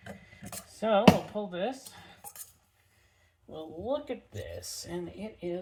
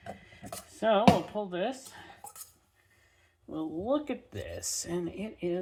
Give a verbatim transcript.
So we'll pull this. We'll look at this, and it is